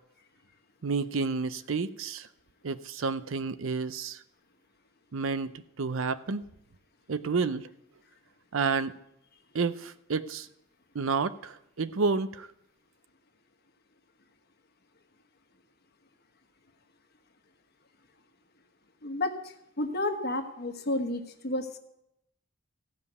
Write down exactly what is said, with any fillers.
Making mistakes. If something is meant to happen, it will. And if it's not, it won't. But would not that also lead to us